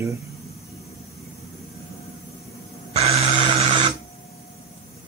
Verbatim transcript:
Yeah.